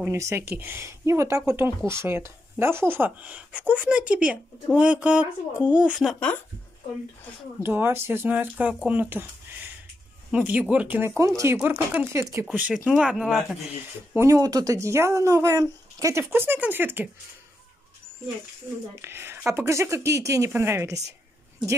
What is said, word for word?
всякие. И вот так вот он кушает. Да, Фуфа? Вкусно тебе? Ой, как вкусно. А? Да, все знают, какая комната. Мы в Егоркиной комнате. Егорка конфетки кушает. Ну ладно, ладно. У него тут одеяло новое. Катя, вкусные конфетки? Нет, не знаю. А покажи, какие тебе не понравились.